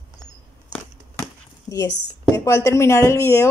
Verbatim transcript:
diez. Después al terminar el video